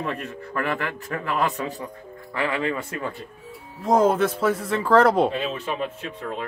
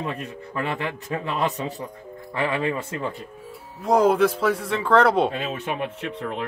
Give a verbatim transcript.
monkeys are not that, that awesome, so I, I made my sea monkey. Whoa, this place is incredible. And then we were talking about the chips earlier.